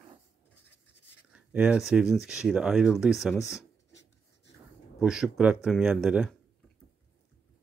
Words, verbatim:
Eğer sevdiğiniz kişiyle ayrıldıysanız boşluk bıraktığım yerlere